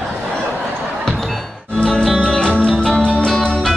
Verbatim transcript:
(no speech)